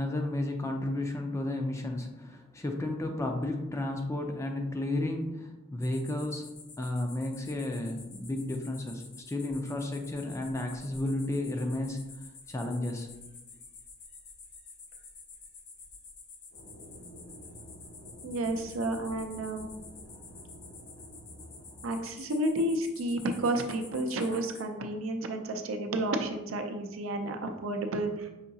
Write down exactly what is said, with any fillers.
Another major contribution to the emissions, shifting to public transport and clearing vehicles uh, makes a big differences. Still, infrastructure and accessibility remains challenges. Yes, uh, and um, accessibility is key because people choose convenience when sustainable options are easy and affordable.